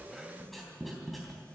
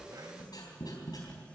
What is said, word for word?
(no speech)